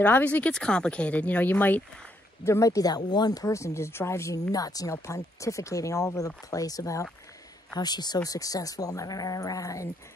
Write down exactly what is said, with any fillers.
It obviously gets complicated. You know, you might, there might be that one person just drives you nuts, you know, pontificating all over the place about how she's so successful, and